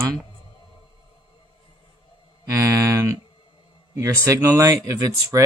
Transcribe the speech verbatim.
and your signal light, if it's red,